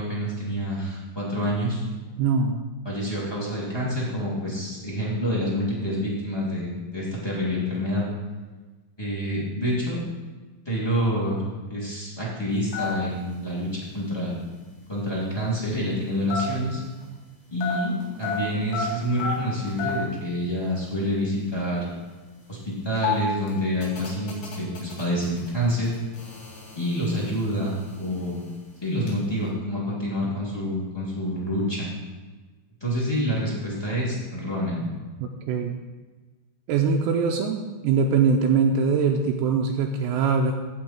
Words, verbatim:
apenas tenía cuatro años. Falleció a causa del cáncer como, pues, ejemplo de las múltiples víctimas de de esta terrible enfermedad. Eh, de hecho, Taylor es activista en la lucha contra contra el cáncer, ella tiene donaciones y también es es muy reconocible de que ella suele visitar hospitales donde hay pacientes que, pues, padecen de cáncer y los ayuda o sí, los motiva como a continuar con su con su lucha. Entonces sí, la respuesta es Ronald. Ok. Es muy curioso, independientemente del tipo de música que haga